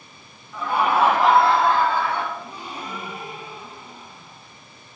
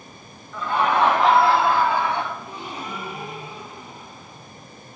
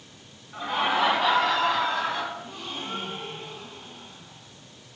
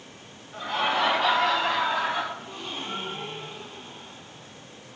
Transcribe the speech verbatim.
(no speech)